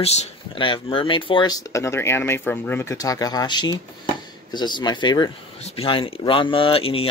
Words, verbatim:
And I have Mermaid Forest, another anime from Rumiko Takahashi, because this is my favorite. It's behind Ranma, Inuyasha.